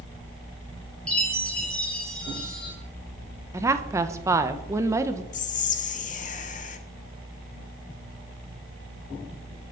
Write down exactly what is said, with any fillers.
At half past five, one might have...